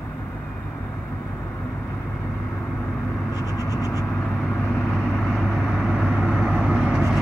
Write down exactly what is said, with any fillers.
(no speech)